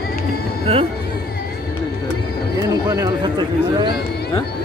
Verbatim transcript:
ها؟